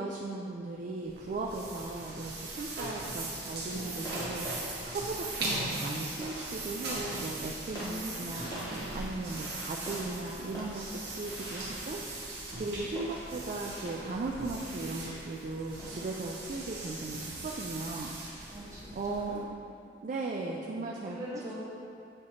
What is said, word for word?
배우시는 분들이 부업에서 평가를 잘 되는 분들이 커버 같은 거 많이 쓰시기도 해요. 뭐 넷플릭스나 아니면 뭐 가족이나 이런 것도 쓰기도 하고, 그리고 생각보다 그 방울토마토 이런 것들도 집에서 쓰기 굉장히 쉽거든요. 어, 네, 정말 잘 그렇죠.